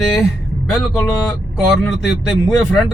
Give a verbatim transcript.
ਤੇ ਬਿਲਕੁਲ ਕਾਰਨਰ ਤੇ ਉੱਤੇ ਮੂਹੇ ਫਰੰਟ